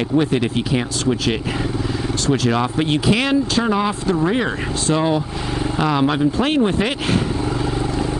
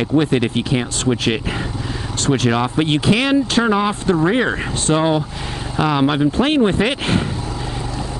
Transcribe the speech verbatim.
with it if you can't switch it switch it off. But you can turn off the rear, so um, I've been playing with it.